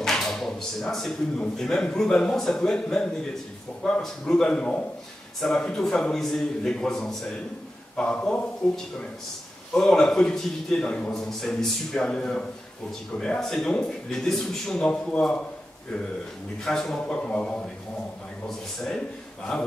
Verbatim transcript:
dans le rapport du Sénat, c'est que non. Et même globalement, ça peut être même négatif. Pourquoi? Parce que globalement, ça va plutôt favoriser les grosses enseignes par rapport au petit commerce. Or, la productivité dans les grosses enseignes est supérieure au petit commerce, et donc les destructions d'emplois euh, ou les créations d'emplois qu'on va avoir dans les, grands, dans les grosses enseignes, bah,